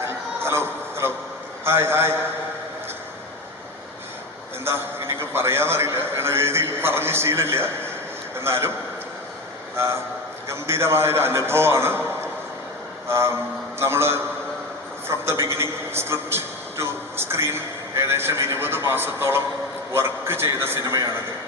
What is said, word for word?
Hello hello hi hi എന്താ എനിക്ക് പറയാന്നറിയില്ല, കാരണം വേദി പറഞ്ഞ് ശീലമില്ല. എന്നാലും ഗംഭീരമായൊരു അനുഭവമാണ്. നമ്മൾ from the beginning script to screen ഏകദേശം ഇരുപത് മാസത്തോളം വർക്ക് ചെയ്ത സിനിമയാണിത്.